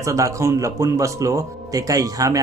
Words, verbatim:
दाखवून लपून बसलो ते काय ह्या